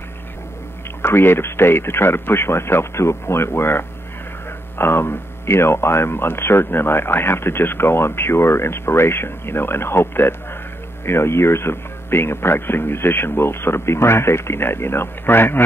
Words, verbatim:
creative state, to try to push myself to a point where, um, you know, I'm uncertain and I, I have to just go on pure inspiration, you know, and hope that, you know, years of being a practicing musician will sort of be my right. safety net, you know. Right, right.